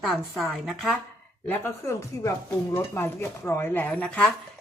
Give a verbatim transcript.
ตาลทรายนะคะแล้วก็เครื่องที่เราปรุงรสมาเรียบร้อยแล้วนะคะ